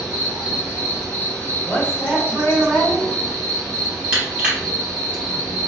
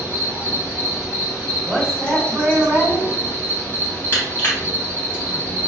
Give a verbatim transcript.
What's that, Brer Rabbit?